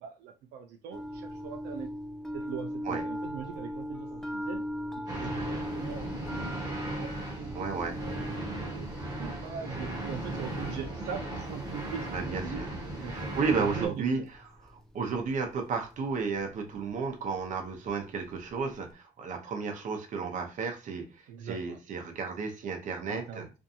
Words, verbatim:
bah, la plupart du temps, ils cherchent sur Internet. Cette loi, cette loi. Ouais. Et en fait, je me dis qu'avec l'intelligence artificielle, ouais, ouais. Ah, en fait, j'ai ça pour simplifier. Ah, bien sûr. Oui, bah aujourd'hui, aujourd'hui, un peu partout et un peu tout le monde, quand on a besoin de quelque chose, la première chose que l'on va faire, c'est, c'est, c'est regarder si Internet